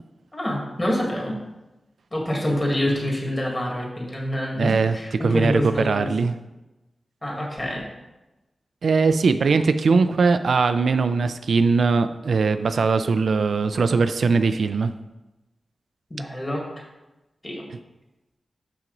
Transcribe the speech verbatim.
Ah, non lo sapevo. Ho perso un po' degli ultimi film della Marvel, quindi non, Eh, ti non conviene potevo recuperarli. spoilerarti. Ah, ok. Eh, sì, praticamente chiunque ha almeno una skin eh, basata sul- sulla sua versione dei film. Bello. Figo.